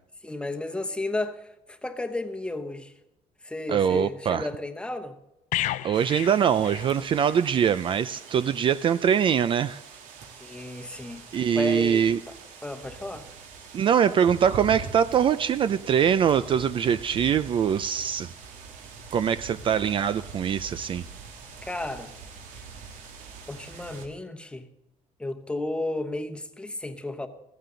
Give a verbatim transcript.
Sim, mas mesmo assim ainda fui pra academia hoje. Você você Opa. chegou a treinar ou não? Hoje ainda não, hoje vou no final do dia, mas todo dia tem um treininho, né? Sim, sim. Mas. E Ah, pode falar. não, eu ia perguntar como é que tá a tua rotina de treino, teus objetivos, como é que você tá alinhado com isso, assim. Cara, ultimamente eu tô meio displicente, vou falar.